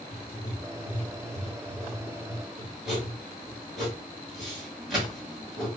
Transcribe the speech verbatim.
(no speech)